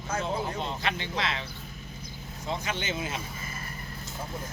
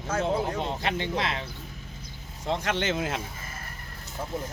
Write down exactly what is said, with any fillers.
เอาขั้นหนึ่งมาสองขั้นเล่มเลยครับ